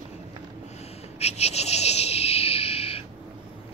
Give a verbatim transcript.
Shh, shh, shh.